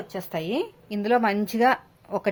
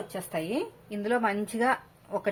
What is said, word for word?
వచ్చేస్తాయి. ఇందులో మంచిగా ఒక